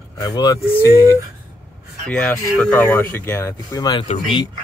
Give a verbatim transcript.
I will have to see if he asks for car wash again. I think we might have to re